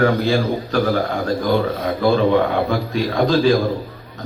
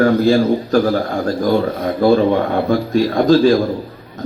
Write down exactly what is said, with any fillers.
ನಮಗೇನು ಉಕ್ತದಲ್ಲ ಆದ ಗೌರ ಆ ಗೌರವ ಆ ಭಕ್ತಿ ಅದು ದೇವರು.